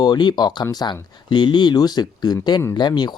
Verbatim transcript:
รีบออกคำสั่งลิลลี่รู้สึกตื่นเต้นและมี